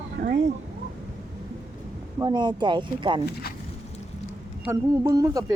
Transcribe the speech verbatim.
เฮ้ยบ่แน่ใจคือกันพันหูบึ้งมันก็เป็น